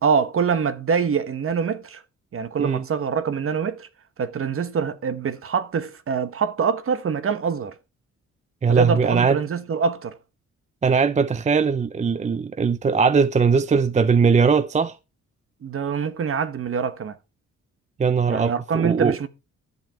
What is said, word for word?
اه كل ما تضيق النانومتر، يعني كل ما امم. تصغر رقم النانومتر، فالترانزستور بتتحط في آه، بتحط اكتر في مكان اصغر، يا فتقدر لهوي، انا تحط قاعد ترانزستور اكتر. انا قاعد بتخيل ال... ال... ال... ال... عدد الترانزستورز ده بالمليارات، صح؟ ده ممكن يعدي المليارات كمان. يا نهار يعني ابيض. ارقام انت مش